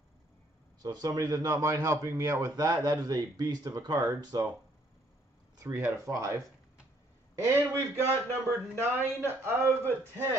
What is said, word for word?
So if somebody does not mind helping me out with that, that is a beast of a card. So three out of five. And we've got number nine of ten.